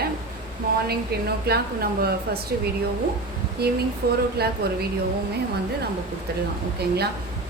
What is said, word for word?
Morning ten ஓ clock நம்ம first வீடியோவும் evening four ஓ clock ஒரு வீடியோவுமே வந்து நம்ம கொடுத்துடலாம். ஓகேங்களா?